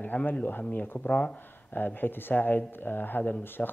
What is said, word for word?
العمل له أهمية كبرى بحيث يساعد هذا الشخص